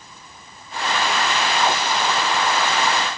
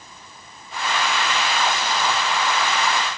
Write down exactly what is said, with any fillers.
(no speech)